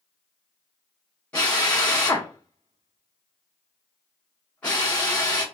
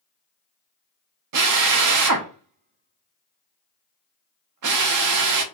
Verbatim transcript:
(no speech)